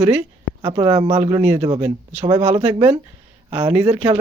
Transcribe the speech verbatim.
ধরে আপনারা মালগুলো নিয়ে যেতে পারবেন। সবাই ভালো থাকবেন, নিজের খেয়াল